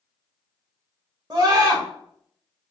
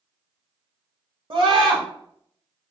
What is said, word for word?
Ah!